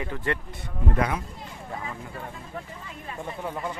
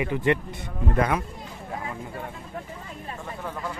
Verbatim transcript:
A to Z मैं देखाम আমার নজর এখন চলো চলো